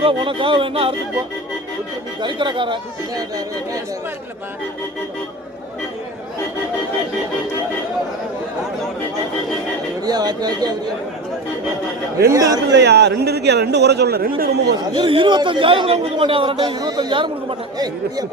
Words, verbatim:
உனக்காக வேணா அறுத்து கறிக்கடைக்காரன் ரெண்டு இருக்கு இல்லையா? ரெண்டு இருக்கு, ரெண்டு குறை சொல்ல, ரெண்டு ரொம்ப மோசம். இருபத்தஞ்சாயிரம் கொடுக்க மாட்டேன், இருபத்தஞ்சாயிரம் கொடுக்க மாட்டேன்.